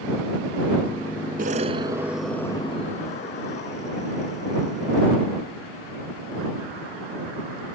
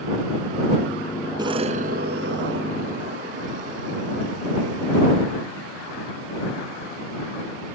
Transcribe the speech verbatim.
(no speech)